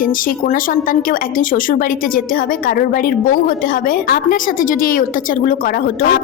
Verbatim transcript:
সেই কন্যা সন্তানকেও একদিন শ্বশুর বাড়িতে যেতে হবে, কারোর বাড়ির বউ হতে হবে। আপনার সাথে যদি এই অত্যাচারগুলো করা হতো